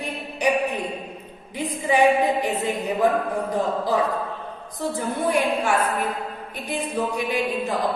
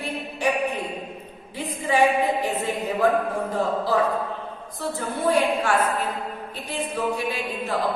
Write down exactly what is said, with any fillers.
aptly described as a heaven on the earth. So Jammu and Kashmir, it is located in the